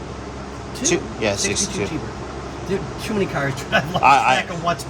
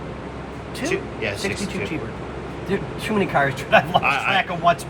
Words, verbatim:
Two? Two yeah, sixty-two cheaper. There too many cars. I've lost track of what's